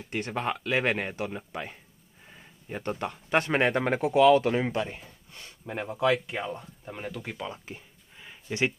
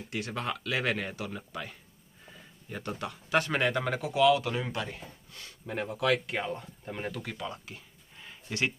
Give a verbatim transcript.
Se vähän levenee tonne päin. Ja tota, tässä menee tämmönen koko auton ympäri menevä kaikkialla tämmönen tukipalkki. Ja sit